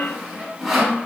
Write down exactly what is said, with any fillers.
(no speech)